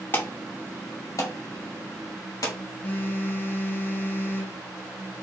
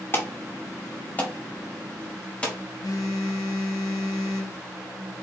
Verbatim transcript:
(no speech)